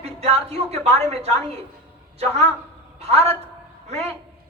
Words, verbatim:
विद्यार्थियों के बारे में जानिए, जहां भारत में